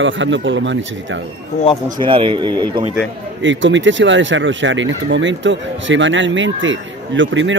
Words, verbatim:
trabajando por lo más necesitado. ¿Cómo va a funcionar el, el, el comité? El comité se va a desarrollar en este momento semanalmente. Lo primero